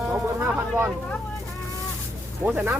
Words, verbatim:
สองหมื่นห้าพันวอนหมูใส่น้ำ